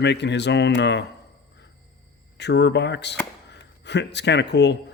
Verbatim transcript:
making his own uh, truer box. It's kind of cool.